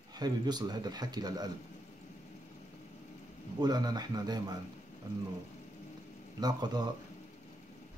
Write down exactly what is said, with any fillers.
حابب يوصل هذا الحكي للقلب. بقول أنا نحن دايما أنه لا قضاء